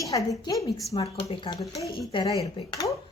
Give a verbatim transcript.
ಹದಕ್ಕೆ ಮಿಕ್ಸ್ ಮಾಡ್ಕೋಬೇಕಾಗುತ್ತೆ. ಈ ಥರ ಇರಬೇಕು.